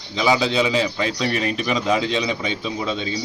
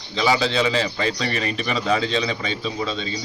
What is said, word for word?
గలాట చేయాలనే ప్రయత్నం, ఈయన ఇంటిపైన దాడి చేయాలనే ప్రయత్నం కూడా జరిగింది.